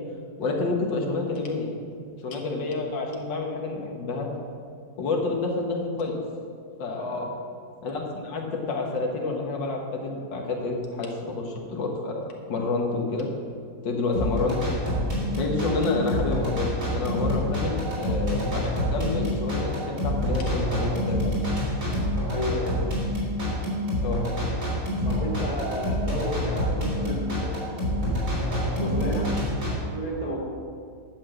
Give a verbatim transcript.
ولكن ممكن تبقى شغلانه جانبيه، شغلانه جانبيه عشان بعمل حاجه انا بحبها وبرضه بتدخل دخل كويس. ف انا اصلا قعدت بتاع سنتين ولا حاجه بلعب بادل، بعد كده بقيت حاسس اخش بطولات فاتمرنت وكده، ابتديت دلوقتي امرن. هي شغلانه انا حاببها، انا امرن حاجه جنب الشغل بتاعتي اللي هي